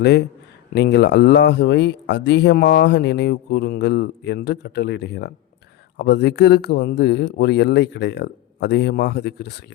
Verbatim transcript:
நீங்கள் அல்லாஹுவை அதிகமாக நினைவு கூறுங்கள் என்று கட்டளையிடுகிறான். அப்போ திக்ருக்கு வந்து ஒரு எல்லை கிடையாது, அதிகமாக திக்ரு செய்யலாம்.